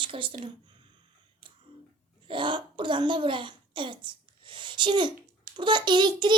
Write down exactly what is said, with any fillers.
karıştırdım. Ya buradan da buraya. Evet. Şimdi buradan elektriği